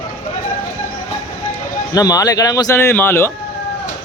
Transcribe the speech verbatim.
నా మాల్ ఎక్కడానికి వస్తుంది మాలు